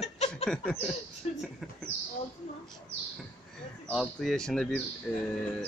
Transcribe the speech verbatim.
Altı mı? altı yaşında bir e,